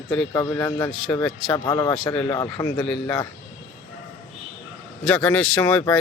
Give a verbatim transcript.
আন্তরিক অভিনন্দন, শুভেচ্ছা, ভালোবাসা রইল। আলহামদুলিল্লাহ, যখনই সময় পাই